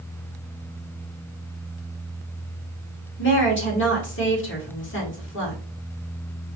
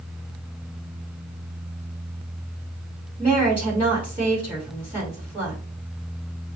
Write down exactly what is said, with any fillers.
Marriage had not saved her from the sentence of flood.